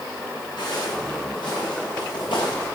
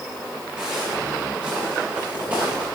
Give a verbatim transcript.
(no speech)